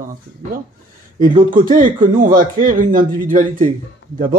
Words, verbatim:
Et de l'autre côté, que nous, on va acquérir une individualité. D'abord,